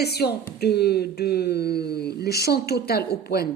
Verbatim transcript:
De, de le champ total au point